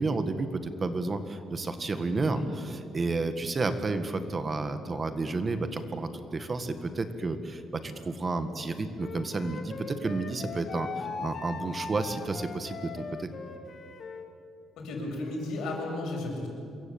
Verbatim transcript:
Bien au début, peut-être pas besoin de sortir une heure et heu, tu sais, après, une fois que tu auras tu auras déjeuné, bah, tu reprendras toutes tes forces et peut-être que, bah, tu trouveras un petit rythme comme ça le midi. Peut-être que le midi, ça peut être un un un bon choix si toi, c'est possible de ton côté. OK, donc le midi avant de manger surtout?